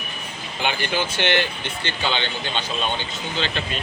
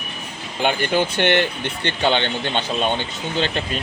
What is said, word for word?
Colour, এটা হচ্ছে biscuit কালারের মধ্যে, মাশাআল্লাহ অনেক সুন্দর একটা প্রিন্ট।